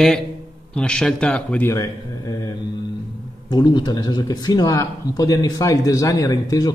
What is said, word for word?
è una scelta, come dire, ehm, voluta, nel senso che fino a un po' di anni fa il design era inteso